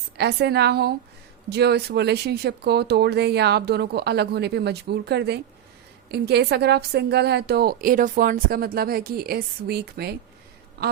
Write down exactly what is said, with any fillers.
ऐसे ना हो जो इस रिलेशनशिप को तोड़ दे या आप दोनों को अलग होने पे मजबूर कर दें। इन केस अगर आप सिंगल हैं तो एट ऑफ वॉन्ड्स का मतलब है कि इस वीक में